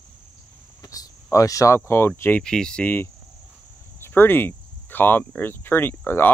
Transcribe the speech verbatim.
a shop called J P C. It's pretty comp. It's pretty.